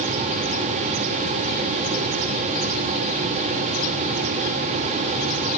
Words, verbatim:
(no speech)